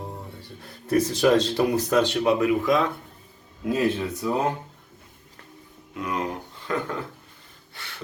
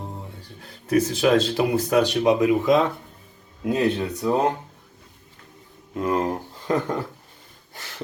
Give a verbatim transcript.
Ty słyszałeś, że to mu starszy baberucha? Nieźle, co? No.